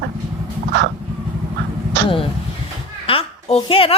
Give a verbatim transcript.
เอออ่ะโอเคเนาะ